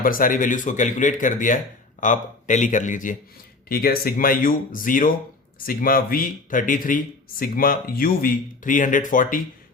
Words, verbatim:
पर सारी वैल्यूज को कैलकुलेट कर दिया है, आप टैली कर लीजिए। ठीक है, sigma you zero, sigma we thirty three, sigma you we three hundred forty,